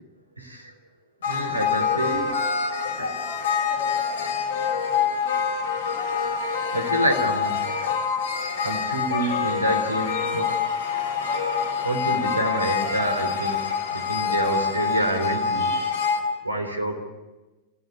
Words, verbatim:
cantik. Hãy kết lại lòng lòng thương vi hiện đại kim untuk bicara mengenai video Australia I went to one shop